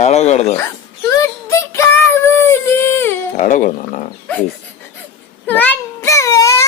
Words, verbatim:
అడగకూడదు అడగకూడదు నాన్న ప్లీజ్.